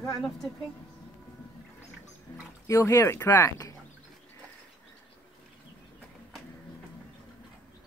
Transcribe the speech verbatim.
Is that enough dipping? You'll hear it crack.